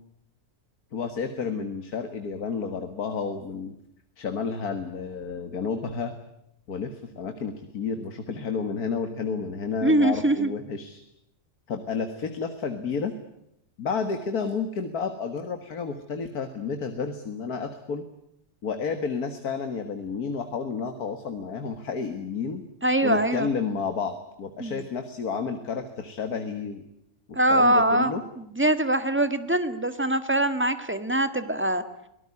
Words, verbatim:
هو سافر من شرق اليابان لغربها ومن شمالها لجنوبها، ولف في أماكن كتير، بشوف الحلو من هنا والحلو من هنا، بعرف أقول وحش. فابقى لفيت لفة كبيرة. بعد كده ممكن بقى ابقى اجرب حاجة مختلفة في الميتافيرس، ان انا ادخل واقابل ناس فعلا يابانيين واحاول ان انا اتواصل معاهم حقيقيين، ايوه ايوه. ونتكلم مع بعض وابقى شايف نفسي وعامل كاركتر شبهي اه والكلام ده اه اه كله. دي هتبقى حلوة جدا، بس انا فعلا معاك في انها تبقى